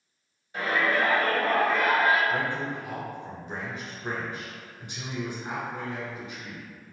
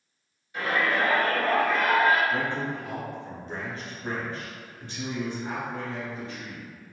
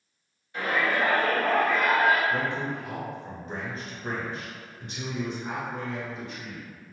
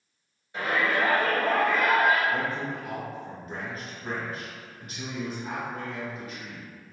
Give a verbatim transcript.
Red Cloak hopped from branch to branch until he was halfway up the tree.